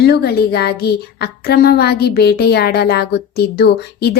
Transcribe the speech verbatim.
ಕಲ್ಲುಗಳಿಗಾಗಿ ಅಕ್ರಮವಾಗಿ ಬೇಟೆಯಾಡಲಾಗುತ್ತಿದ್ದು, ಇದರ